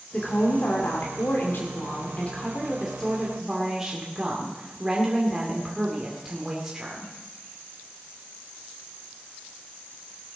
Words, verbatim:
The cones are about four inches long and covered with a sort of varnished gum, rendering them impervious to moisture.